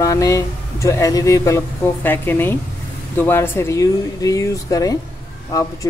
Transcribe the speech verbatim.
पुराने जो LED bulb को फेंके नहीं, दोबारा से रीयूज करें। आप जो